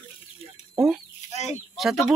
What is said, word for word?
Oh, satu bulan.